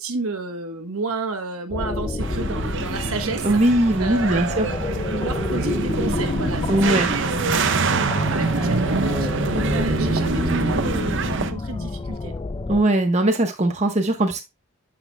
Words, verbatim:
team, heu, moins, heu, moins avancés qu'eux dans dans la sagesse. Oui, oui, Heu, bien sûr. on leur prodigue des conseils, voilà, c'est ça. Ouais. Ouais, j'ai j'ai j'ai jamais trop, heu, j'ai rencontré de difficultés, non. Ouais, non mais ça se comprend, c'est sûr qu'en plus